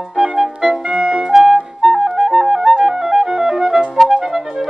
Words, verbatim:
(no speech)